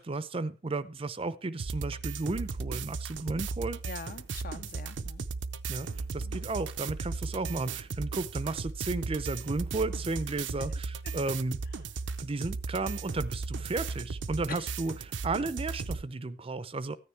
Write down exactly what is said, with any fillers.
Du hast dann, oder was auch geht, ist zum Beispiel Grünkohl. Magst du Grünkohl? Ja, schon sehr. Ja, das geht auch. Damit kannst du es auch machen. Dann guck, dann machst du zehn Gläser Grünkohl, zehn Gläser ähm, diesen Kram und dann bist du fertig. Und dann hast du alle Nährstoffe, die du brauchst. Also